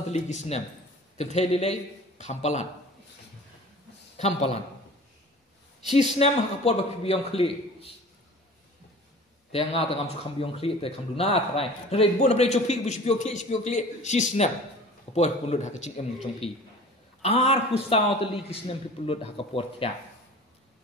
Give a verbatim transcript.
ligisnem temthelile khampalat khampalat si snem hakapot ba pibiyong khli te nga ta kam su khambiyong khli te khamduna thrai re bon apre chopik bi spio khli spio khli si snem apot pulut hakaching em chongpi ar hustao te ligisnem pi pulut hakapot kya